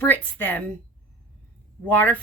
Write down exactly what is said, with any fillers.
spritz them water